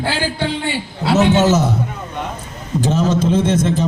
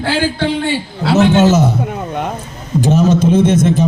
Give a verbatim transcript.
డైరెక్టర్ని గ్రామ తెలుగుదేశం